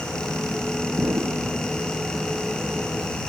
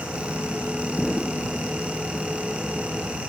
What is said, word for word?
(no speech)